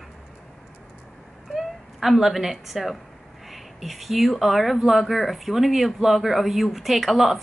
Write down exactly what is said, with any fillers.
I'm loving it. So if you are a vlogger, or if you want to be a vlogger, or you take a lot of